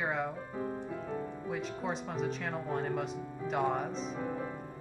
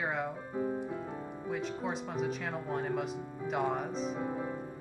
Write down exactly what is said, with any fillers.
zero, which corresponds to channel one in most D A Ws.